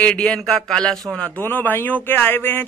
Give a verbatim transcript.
ADN का काला सोना। दोनों भाइयों के आए हुए हैं